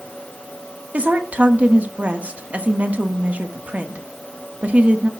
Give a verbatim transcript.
His heart tugged in his breast as he mentally measured the print, but he did not